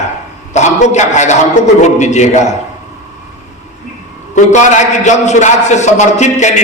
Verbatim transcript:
तो हमको क्या फायदा, हमको कोई वोट दीजिएगा। कोई कह रहा है कि जन सुराज से समर्थित कैंडिडेट